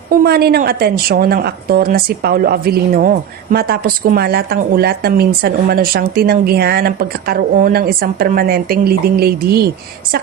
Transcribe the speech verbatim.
Umani ng atensyon ng aktor na si Paulo Avellino matapos kumalat ang ulat na minsan umano siyang tinanggihan ang pagkakaroon ng isang permanenteng leading lady sa